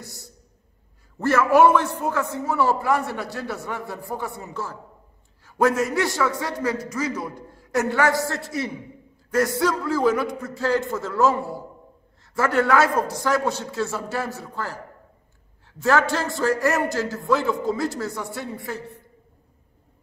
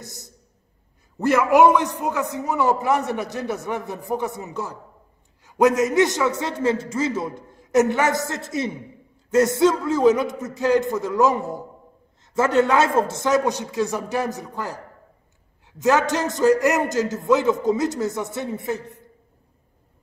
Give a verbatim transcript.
We are always focusing on our plans and agendas rather than focusing on God. When the initial excitement dwindled and life set in, they simply were not prepared for the long haul that a life of discipleship can sometimes require. Their tanks were empty and devoid of commitment sustaining faith.